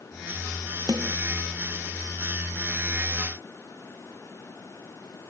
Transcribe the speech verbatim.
(no speech)